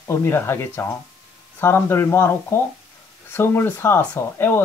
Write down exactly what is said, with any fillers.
의미를 하겠죠. 사람들을 모아놓고 성을 쌓아서 애워